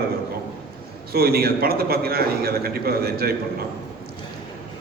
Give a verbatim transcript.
இருக்கும். ஸோ நீங்கள் படத்தை பார்த்தீங்கன்னா நீங்கள் அதை கண்டிப்பாக அதை என்ஜாய் பண்ணலாம்.